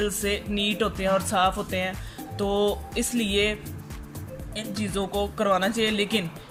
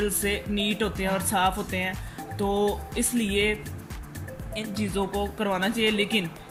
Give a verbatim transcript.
से नीट होते हैं और साफ़ होते हैं, तो इसलिए इन चीज़ों को करवाना चाहिए। लेकिन